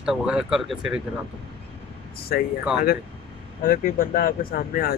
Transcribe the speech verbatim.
तब वगैरह करके फिर इधर आता हूँ। सही है। अगर अगर कोई बंदा आपके सामने आ